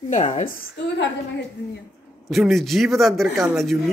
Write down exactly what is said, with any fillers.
nice तू भी खड़ जा मैं खींच दूंगी जुनी जीभ दा अंदर कर ला जुनी